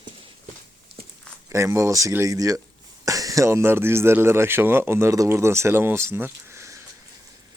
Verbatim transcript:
Kayınbabasıyla gidiyor. Onlar da yüzlerler akşama. Onlara da buradan selam olsunlar.